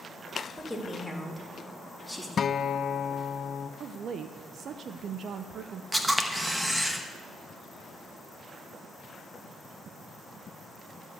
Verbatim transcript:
Forgive me, Harold. She's... Of late, such had been John Perkins.